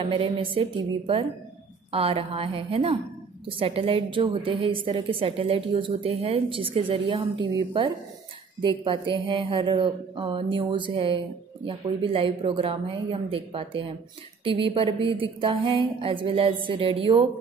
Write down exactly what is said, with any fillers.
कैमरे में से टीवी पर आ रहा है है ना। तो सैटेलाइट जो होते हैं, इस तरह के सैटेलाइट यूज़ होते हैं जिसके ज़रिए हम टीवी पर देख पाते हैं, हर न्यूज़ है या कोई भी लाइव प्रोग्राम है ये हम देख पाते हैं। टीवी पर भी दिखता है एज वेल एज रेडियो